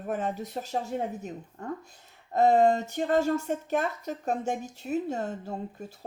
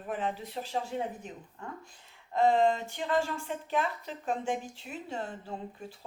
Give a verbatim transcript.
voilà, de surcharger la vidéo. Hein. Euh, tirage en sept cartes, comme d'habitude, donc